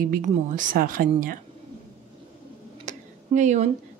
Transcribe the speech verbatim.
ibig mo sa Kanya. Ngayon,